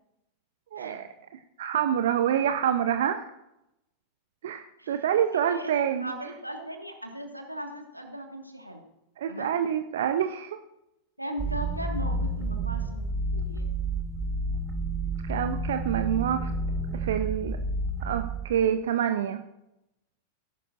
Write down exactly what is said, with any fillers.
حمرا وهي حمرا ها. تسألي سؤال تاني. هسألك سؤال تاني، هسألك سؤال تاني عشان السؤال ده ما كانش حلو. اسألي اسألي. كام كوكب موجود في المجموعة الشمسية؟ كوكب مجموعة في ال... اوكي تمانية.